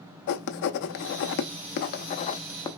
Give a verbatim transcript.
(no speech)